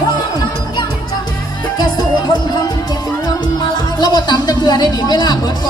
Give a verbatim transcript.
เราบ่ต่ำจะเกลือได้ดิเวลาเบิด